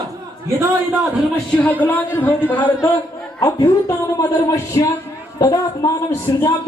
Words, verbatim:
यदा यदा धर्मस्य ग्लानिर्भवति भारत अभ्युत्थानमधर्मस्य तदात्मानं सृजामि।